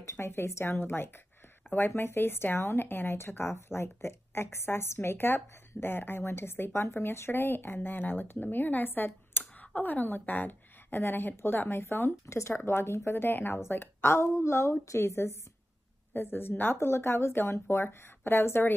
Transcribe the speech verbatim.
my face down with like, I wiped my face down and I took off like the excess makeup that I went to sleep on from yesterday. And then I looked in the mirror and I said, oh, I don't look bad. And then I had pulled out my phone to start vlogging for the day. And I was like, oh, Lord Jesus, this is not the look I was going for. But I was already